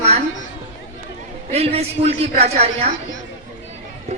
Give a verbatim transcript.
railway school की प्राचार्या